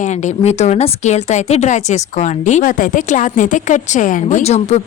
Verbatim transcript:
అండి మీతో ఉన్న స్కేల్ తో అయితే డ్రా చేసుకోండి. తర్వాత అయితే క్లాత్ ని అయితే కట్ చేయండి. జంపు